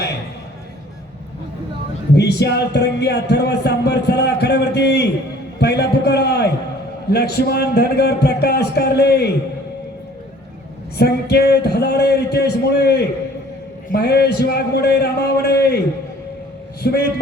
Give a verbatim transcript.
विशाल तरंगी अथर्व सांबर चला आखाड्यावरती पहिला पुकार आहे लक्ष्मण धनगर प्रकाश कारले संकेत हजारे रितेश मुळे महेश वाघमोडे रामावणे सुमित